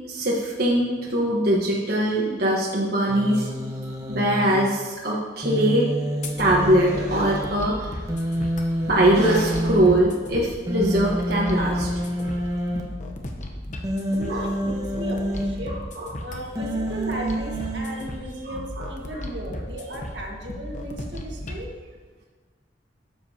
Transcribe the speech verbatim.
sifting through digital dust bunnies, whereas a clay tablet or a Bible scroll, if preserved, can last. That makes me appreciate uh, physical libraries and museums even more. They are tangible next to history.